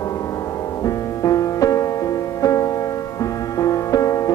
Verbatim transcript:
(no speech)